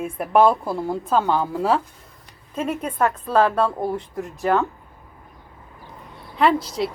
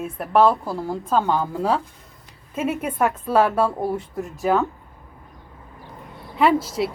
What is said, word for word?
ise balkonumun tamamını teneke saksılardan oluşturacağım. Hem çiçek